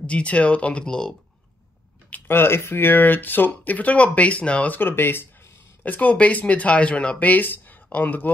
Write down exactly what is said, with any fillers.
detailed on the globe. Uh, if we're so if we're talking about base now, let's go to base. Let's go base mid ties right now. Base on the globe.